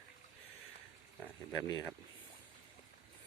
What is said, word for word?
เห็นแบบนี้ครับ